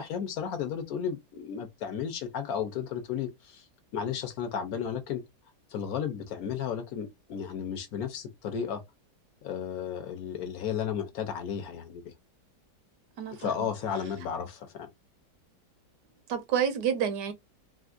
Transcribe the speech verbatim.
أحيانًا بصراحة تقدري تقولي ما بتعملش الحاجة أو تقدري تقولي معلش أصل أنا تعبانة، ولكن في الغالب بتعملها ولكن يعني مش بنفس الطريقة آآ ال اللي هي اللي أنا مُعتاد عليها يعني بيها. أنا فآه، فاهمة. في علامات باعرفها فعلًا. طب كويس جدًا يعني